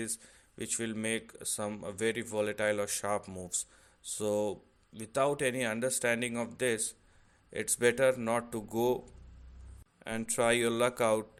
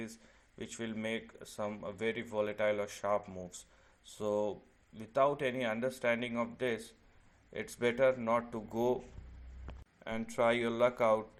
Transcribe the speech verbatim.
which will make some uh, very volatile or sharp moves. So without any understanding of this, it's better not to go and try your luck out